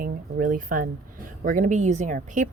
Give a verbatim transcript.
Really fun. We're going to be using our paper